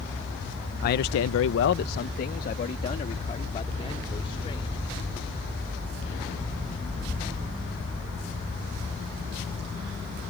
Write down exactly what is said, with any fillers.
I understand very well that some things I've already done are regarded by the band as very strange.